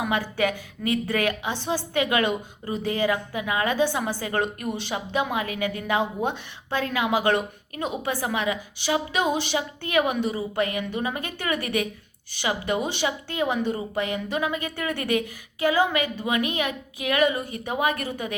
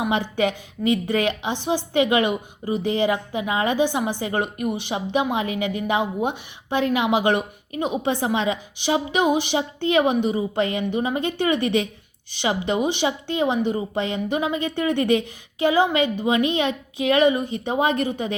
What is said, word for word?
ಸಾಮರ್ಥ್ಯ, ನಿದ್ರೆ, ಅಸ್ವಸ್ಥತೆಗಳು, ಹೃದಯ ರಕ್ತನಾಳದ ಸಮಸ್ಯೆಗಳು ಇವು ಶಬ್ದ ಮಾಲಿನ್ಯದಿಂದ ಆಗುವ ಪರಿಣಾಮಗಳು. ಇನ್ನು ಉಪಸಂಹಾರ, ಶಬ್ದವು ಶಕ್ತಿಯ ಒಂದು ರೂಪ ಎಂದು ನಮಗೆ ತಿಳಿದಿದೆ. ಶಬ್ದವು ಶಕ್ತಿಯ ಒಂದು ರೂಪ ಎಂದು ನಮಗೆ ತಿಳಿದಿದೆ. ಕೆಲವೊಮ್ಮೆ ಧ್ವನಿಯ ಕೇಳಲು ಹಿತವಾಗಿರುತ್ತದೆ,